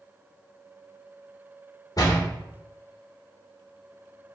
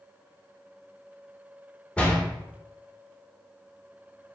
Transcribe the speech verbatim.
(no speech)